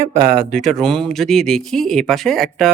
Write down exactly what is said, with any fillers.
আ দুই টা রুম যদি দেখি এই পাশে একটা